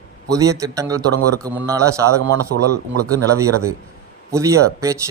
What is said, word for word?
புதிய திட்டங்கள் தொடங்குவதற்கு முன்னால் சாதகமான சூழல் உங்களுக்கு நிலவுகிறது. புதிய பேச்சு